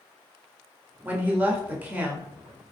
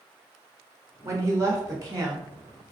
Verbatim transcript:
When he left the camp,